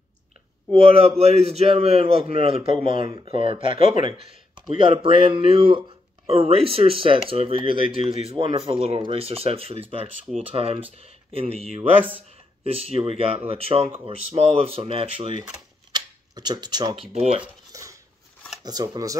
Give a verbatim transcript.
What up, ladies and gentlemen? Welcome to another Pokemon card pack opening. We got a brand new eraser set. So every year they do these wonderful little eraser sets for these back-to-school times in the U S This year we got Lechonk or Smoliv, so naturally I took the chunky boy. Let's open this up.